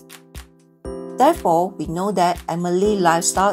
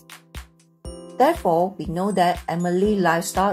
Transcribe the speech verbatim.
Therefore, we know that Emily lifestyle